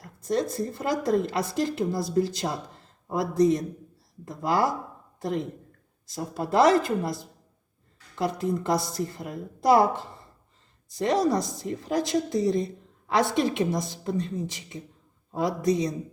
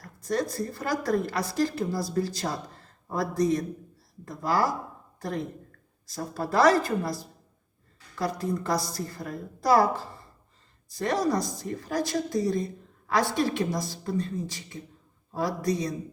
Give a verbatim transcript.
Так, це цифра три. А скільки в нас більчат? Один, два, три. Совпадають у нас картинка з цифрою? Так. Це у нас цифра чотири. А скільки в нас пінгвінчиків? Один,